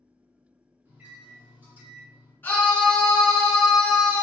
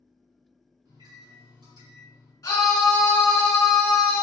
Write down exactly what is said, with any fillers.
(no speech)